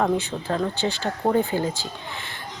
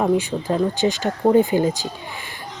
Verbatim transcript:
আমি শোধরানোর চেষ্টা করে ফেলেছি।